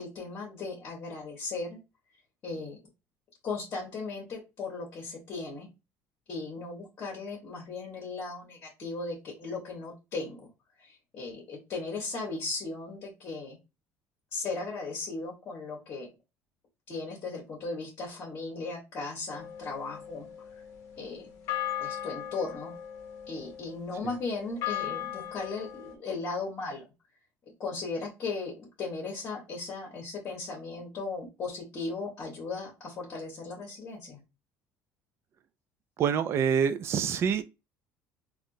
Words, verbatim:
el tema de agradecer eh, constantemente por lo que se tiene y no buscarle más bien el lado negativo de que lo que no tengo. Eh, eh, tener esa visión de que ser agradecido con lo que tienes desde el punto de vista familia, casa, trabajo, eh, pues tu entorno, y, y no más Sí. bien eh, buscarle el, el lado malo. ¿Consideras que tener esa, esa, ese pensamiento positivo ayuda a fortalecer la resiliencia? Bueno, eh, sí,